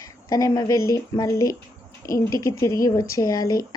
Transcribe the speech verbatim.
తనేమో వెళ్ళి మళ్ళీ ఇంటికి తిరిగి వచ్చేయాలి